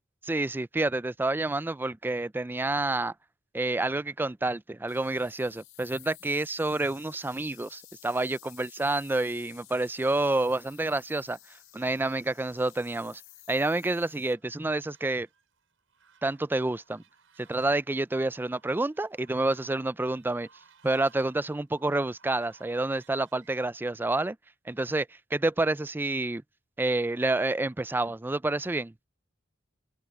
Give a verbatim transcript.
Sí, sí, fíjate, te estaba llamando porque tenía eh, algo que contarte, algo muy gracioso. Resulta que es sobre unos amigos. Estaba yo conversando y me pareció bastante graciosa una dinámica que nosotros teníamos. La dinámica es la siguiente, es una de esas que tanto te gustan. Se trata de que yo te voy a hacer una pregunta y tú me vas a hacer una pregunta a mí. Pero las preguntas son un poco rebuscadas, ahí es donde está la parte graciosa, ¿vale? Entonces, ¿qué te parece si eh, le- eh, empezamos? ¿No te parece bien?